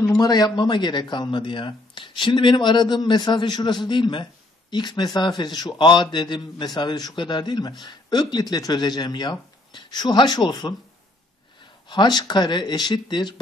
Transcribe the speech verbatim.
Numara yapmama gerek kalmadı ya. Şimdi benim aradığım mesafe şurası değil mi? X mesafesi şu A dedim mesafesi şu kadar değil mi? Öklit'le çözeceğim ya. Şu H olsun. H kare eşittir.